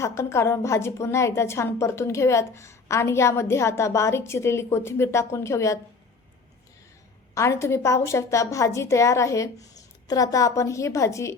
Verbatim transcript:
झाकण काढून भाजी पुन्हा एकदा छान परतून घेऊयात आणि यामध्ये आता बारीक चिरलेली कोथिंबीर टाकून घेऊयात आणि तुम्ही पाहू शकता भाजी तयार आहे। तर आता आपण ही भाजी